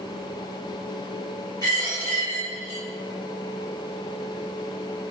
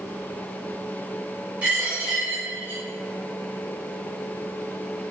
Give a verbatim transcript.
(no speech)